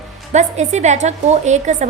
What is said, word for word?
बस इसी बैठक को एक